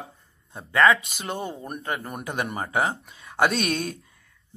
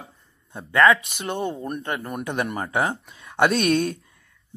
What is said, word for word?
బ్యాట్స్లో ఉంట ఉంటుందన్నమాట. అది